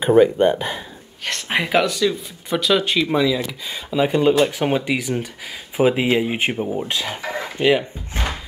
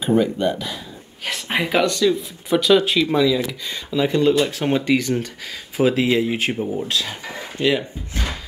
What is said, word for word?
correct that. Yes, I got a suit for, for so cheap money, I, and I can look like somewhat decent for the uh, YouTube Awards. Yeah.